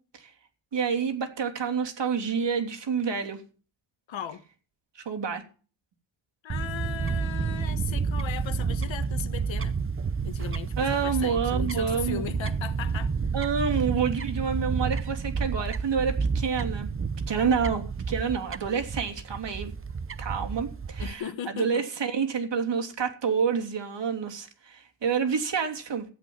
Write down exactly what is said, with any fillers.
E aí bateu aquela nostalgia de filme velho. Qual? Showbar. Ah, sei qual é. Passava direto no S B T, né? Antigamente passava Amo, bastante. amo, Tinha outro filme. amo. Amo. Vou dividir uma memória com você aqui agora. Quando eu era pequena. Pequena não, pequena não. Adolescente, calma aí. Calma. Adolescente, ali pelos meus catorze anos. Eu era viciada nesse filme.